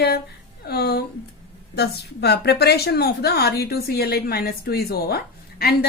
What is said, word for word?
Here uh, the uh, preparation of the R e two C l eight minus two is over, and the